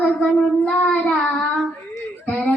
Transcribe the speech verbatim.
గనులారా